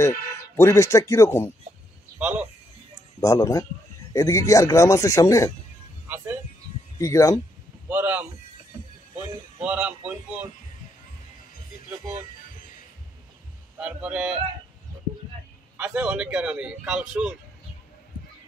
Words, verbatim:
পরিবেশটা কিরকম? ভালো। ভালো না? এদিকে কি আর গ্রাম আছে সামনে? আছে। কি গ্রাম? বরাম, বরাম, পইনপুর, চিত্রপুর, তারপরে আছে অনেক গ্রামে, কালসুর।